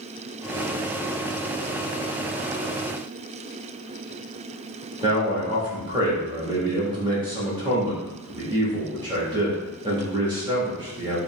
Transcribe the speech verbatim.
Now I often pray that I may be able to make some atonement for the evil which I did, and to reestablish the